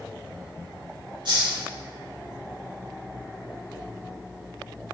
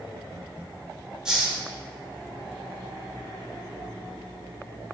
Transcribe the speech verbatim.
(no speech)